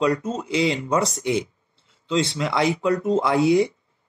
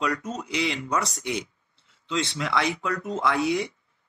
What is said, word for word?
Equal to A inverse ए। तो इसमें I equal to I A